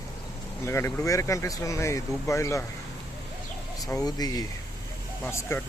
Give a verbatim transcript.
ఎందుకంటే ఇప్పుడు వేరే కంట్రీస్లో ఉన్నాయి, దుబాయ్లో, సౌదీ, మస్కట్,